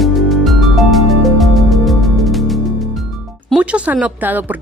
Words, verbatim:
Muchos han optado por